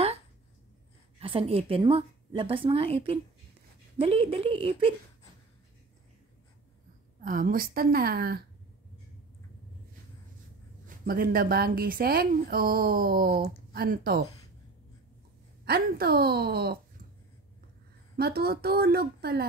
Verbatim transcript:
Asan ipin mo? Labas mga ipin. Dali, dali, ipin. Ah, musta na? Maganda ba ang gising? O antok? Antok. Matutulog pala.